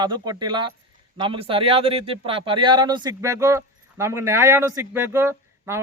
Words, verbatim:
ಅದು ಕೊಟ್ಟಿಲ್ಲ. ನಮಗೆ ಸರಿಯಾದ ರೀತಿ ಪ್ರ ಪರಿಹಾರನೂ ಸಿಗಬೇಕು, ನಮಗೆ ನ್ಯಾಯನೂ ಸಿಗಬೇಕು.